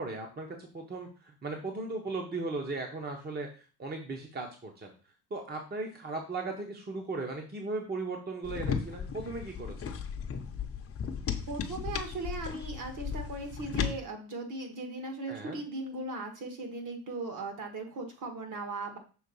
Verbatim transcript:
পরে আপনার কাছে প্রথম মানে প্রথম তো উপলব্ধি হলো যে এখন আসলে অনেক বেশি কাজ করছেন। তো আপনার এই খারাপ লাগা থেকে শুরু করে মানে কিভাবে পরিবর্তনগুলো এনেছিলেন? প্রথম এ কি করেছেন? প্রথম এ আসলে আমি আ চেষ্টা করেছি যে আ যদি যেদিন আসলে হ্যাঁ। ছুটির দিনগুলো আছে সেদিন একটু আ তাদের খোঁজ খবর নেওয়া বা